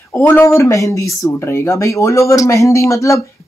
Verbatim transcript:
All over mehndi suit रहेगा भाई। All over mehndi मतलब